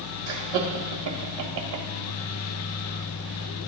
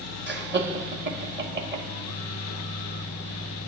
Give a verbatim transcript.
(no speech)